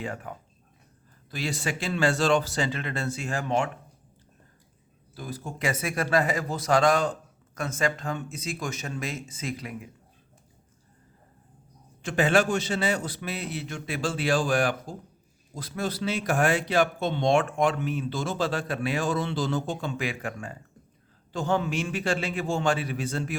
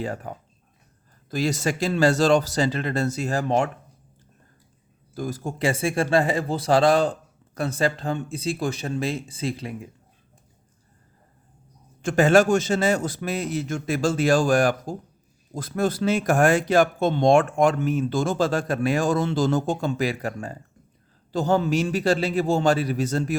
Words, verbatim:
किया था। तो ये second measure of central tendency है मॉड। तो इसको कैसे करना है वो सारा कंसेप्ट हम इसी क्वेश्चन में सीख लेंगे। जो पहला क्वेश्चन है उसमें ये जो टेबल दिया हुआ है आपको, उसमें उसने कहा है कि आपको मॉड और मीन दोनों पता करने हैं और उन दोनों को कंपेयर करना है। तो हम मीन भी कर लेंगे, वो हमारी रिवीजन भी